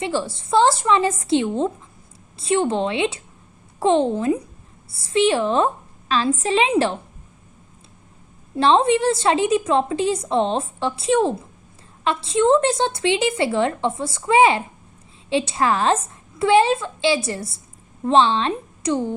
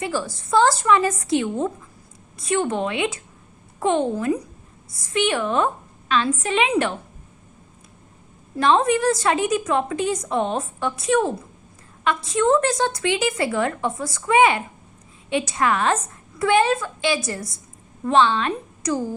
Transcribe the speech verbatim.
figures. First one is cube, cuboid, cone, sphere and cylinder. Now we will study the properties of a cube. A cube is a three D figure of a square. It has twelve edges. one, two,